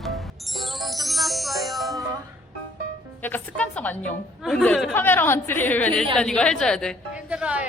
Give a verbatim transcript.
여러분 끝났어요. 약간 습관성 안녕. 근데 카메라만 들이면 일단 이거 해줘야 돼. 힘들어요.